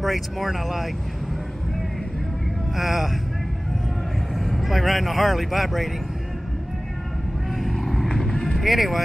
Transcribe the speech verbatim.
Operates more than I like. Uh, it's like riding a Harley vibrating. Anyway.